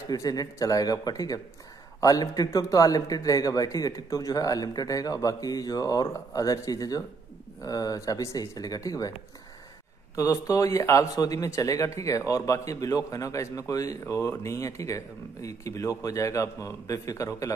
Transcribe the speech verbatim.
Speed से net चलाएगा आपका, ठीक है। अनलिमिटेड टिकटॉक तो अनलिमिटेड रहेगा भाई, ठीक है। टिकटॉक जो है अनलिमिटेड रहेगा और बाकी जो और अदर चीज़ें जो चाबी से ही चलेगा, ठीक है भाई। तो दोस्तों ये आल सऊदी में चलेगा, ठीक है। और बाकी ब्लॉक होने का इसमें कोई वो नहीं है, ठीक है, कि ब्लॉक हो जाएगा, आप बेफिक्र होकर